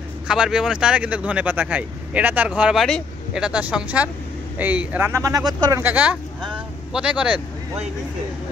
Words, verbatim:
খাবার প্রিয় মানুষ তারা কিন্তু ধনে পাতা খায়। এটা তার ঘর বাড়ি, এটা তার সংসার। এই রান্না বান্না করতে করবেন কাকা? কোথায় করেন?